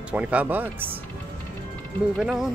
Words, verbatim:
twenty-five bucks. Moving on.